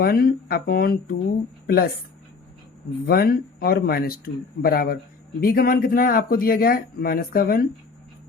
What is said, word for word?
one upon two plus one और minus two बराबर B का मान कितना है आपको दिया गया है माइनस का वन